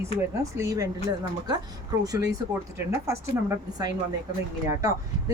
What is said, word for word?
Piece വരുന്ന sleeve എൻഡിൽ നമുക്ക് ക്രോഷ്യോ ലേസ് കൊടുത്തിട്ടുണ്ട്. ഫസ്റ്റ് നമ്മുടെ ഡിസൈൻ വന്നേക്കുന്നത് ഇങ്ങനെയാട്ടോ.